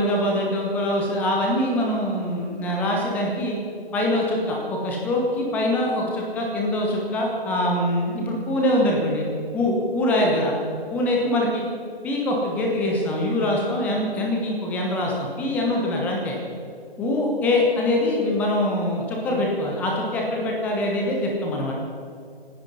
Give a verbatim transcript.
హైదరాబాద్ అంటాం అవన్నీ మనం రాసేదానికి పైన ఒక చుక్క ఒక స్ట్రోక్‌కి పైన ఒక చుక్క కింద ఒక చుక్క ఇప్పుడు పూణే ఉందనుకోండి పూ పూ రాయాలి కదా పూణేకి మనకి పీకి ఒక గీత గీస్తాం యూ రాస్తాం ఎన్ ఎన్కి ఇంకొక ఎన్ రాస్తాం పీ ఎన్ ఉంటుంది అక్కడ అంతే ఊ ఏ అనేది మనం చుక్కలు పెట్టుకోవాలి ఆ చుక్క ఎక్కడ పెట్టాలి అనేది చెప్తాం అనమాట